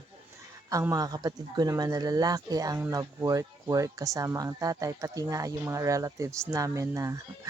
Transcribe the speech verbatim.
Ang mga kapatid ko naman na lalaki ang nag-work-work kasama ang tatay, pati nga yung mga relatives namin na